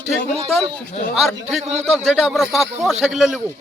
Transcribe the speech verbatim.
ঠিক মতন আর ঠিক মতন যেটা আমরা প্রাপ্য সেগুলো নেব।